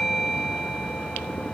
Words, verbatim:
(no speech)